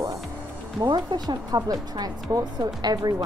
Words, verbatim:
More efficient public transport so everyone